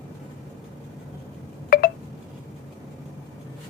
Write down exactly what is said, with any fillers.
(no speech)